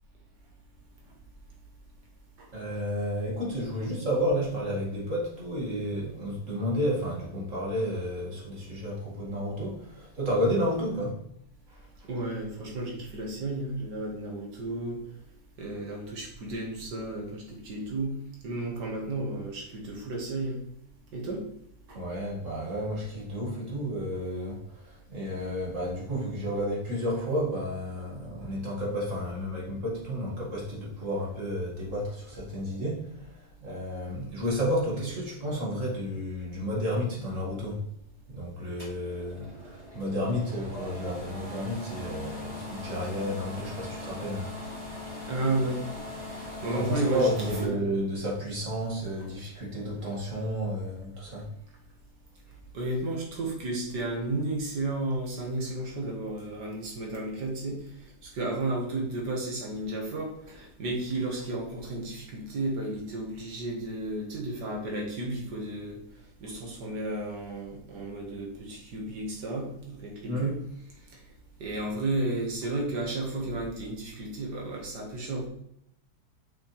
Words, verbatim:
Euh, écoute, je voulais juste savoir, là je parlais avec des potes et tout, et on se demandait, enfin du coup on parlait euh, sur des sujets à propos de Naruto. Toi t'as regardé Naruto ou pas? Ouais, franchement, j'ai kiffé la série, hein. J'avais regardé Naruto, euh, Naruto Shippuden, tout ça, euh, quand j'étais petit et tout. Et même encore maintenant, euh, je kiffe de fou la série, hein. Et toi? Ouais, bah ouais, moi je kiffe de ouf et tout. euh, et euh, bah du coup, vu que j'ai regardé plusieurs fois, bah on était en capacité, enfin même avec mes potes et tout, on est en capacité de pouvoir un peu euh, débattre sur certaines idées. Euh, je voulais savoir, toi, qu'est-ce que tu penses en vrai du, du mode ermite dans Naruto? Donc le mode ermite, euh, quand on regarde le mode ermite, c'est euh, Jiraiya Naruto, je sais pas si tu te rappelles. Ah ouais. Bon, T'en en penses vrai, moi, quoi je au niveau kiffe. de, de sa puissance, euh, difficulté d'obtention, euh, tout ça? Honnêtement, je trouve que c'était un excellent, c'est un excellent choix d'avoir euh, ramené ce matériel là, tu sais. Parce qu'avant Naruto de base, c'est un ninja fort, mais qui, lorsqu'il rencontrait une difficulté, bah, il était obligé de, tu sais, de faire appel à Kyuubi, quoi, de, de se transformer en, en mode petit Kyuubi, et cetera. Donc avec les queues. Mhm. Et en vrai, c'est vrai qu'à chaque fois qu'il y avait une difficulté, bah voilà, c'est un peu chaud.